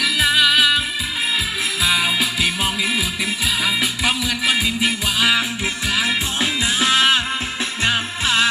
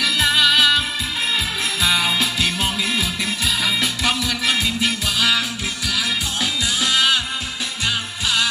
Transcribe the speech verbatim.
ล้างข่าวที่มองเห็นอยู่เต็มทางก็เหมือนก้อนดินที่วางอยู่กลางท้องนา